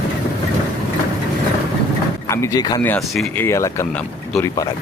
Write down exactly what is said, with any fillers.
আমি যেখানে আছি এই এলাকার নাম দড়িপাড়া।